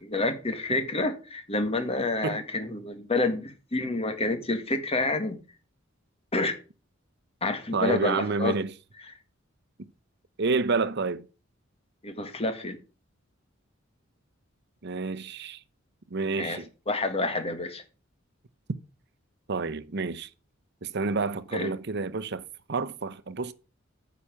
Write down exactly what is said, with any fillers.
دركت الفكرة لما أنا كان البلد بالسين ما كانتش الفكرة يعني. عارف طيب البلد يا ولا عم في الأرض؟ ماشي. ايه البلد طيب؟ يوغوسلافيا. ماشي ماشي. ماشي، واحد واحد يا باشا. طيب ماشي. استنى بقى افكر لك إيه؟ كده يا باشا في حرف. بص،